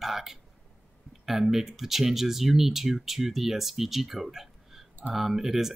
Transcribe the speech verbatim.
pack and make the changes you need to to the S V G code. Um, it is